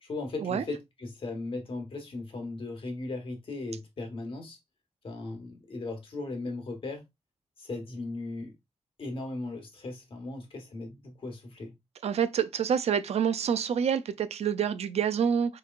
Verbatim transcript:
Je trouve en fait le Ouais. fait que ça mette en place une forme de régularité et de permanence, enfin et d'avoir toujours les mêmes repères, ça diminue énormément le stress. Enfin moi en tout cas ça m'aide beaucoup à souffler. En fait, tout ça, ça va être vraiment sensoriel, peut-être l'odeur du gazon,